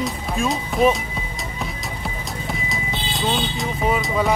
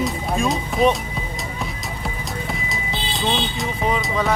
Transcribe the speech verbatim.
Q four सोन Q four वाला